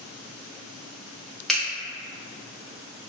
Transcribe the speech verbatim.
(no speech)